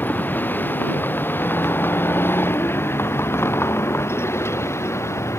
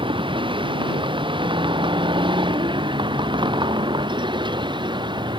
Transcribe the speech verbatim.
(no speech)